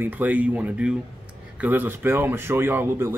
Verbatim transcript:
any play you want to do, because there's a spell I'm gonna show y'all a little bit later.